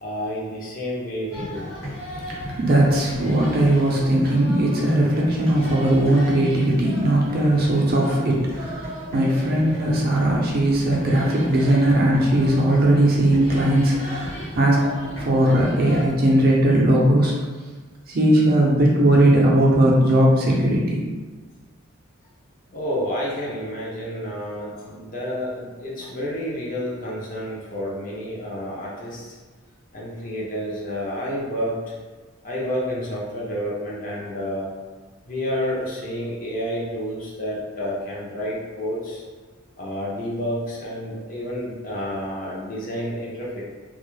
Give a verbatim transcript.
uh, in the same way they do. That's what I was thinking. It's a reflection of our own creativity, not a source of it. My friend uh, Sarah, she is a graphic designer and she is already seeing clients ask for uh, A I generated logos. She is a bit worried about her job security. Oh, I can imagine. Uh, the it's very real concern for many uh, artists and creators. Uh, I worked, I work in software development, and uh, we are seeing A I tools that uh, can write codes, uh, debugs, and even uh, design interface.